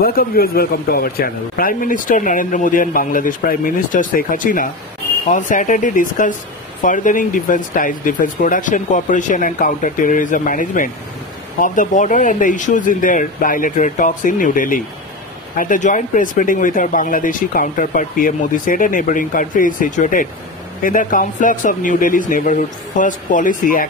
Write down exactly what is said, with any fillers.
Welcome viewers, welcome to our channel. Prime Minister Narendra Modi and Bangladesh Prime Minister Sheikh Hasina on Saturday discussed furthering defense ties, defense production cooperation and counter-terrorism management of the border and the issues in their bilateral talks in New Delhi. At the joint press meeting with her Bangladeshi counterpart, P M Modi said a neighboring country is situated in the conflux of New Delhi's Neighborhood First policy